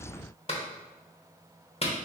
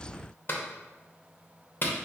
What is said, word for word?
(no speech)